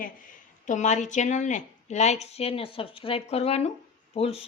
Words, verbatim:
તો મારી ચેનલને લાઇક શેર ને સબસ્ક્રાઈબ કરવાનું ભૂલશો